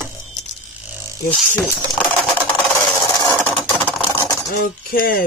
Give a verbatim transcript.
Good shit. Okay.